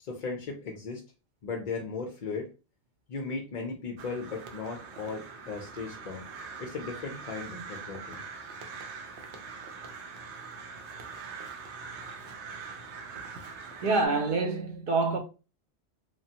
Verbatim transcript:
So friendship exists, but they are more fluid. You meet many people, but not all uh, stay strong. It's a different kind of networking. Yeah, and let's talk